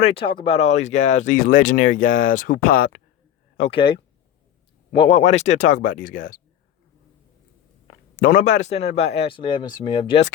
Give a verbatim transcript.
They talk about all these guys, these legendary guys who popped. Okay. Why, why, why they still talk about these guys? Don't nobody say nothing about Ashley Evans Smith. Just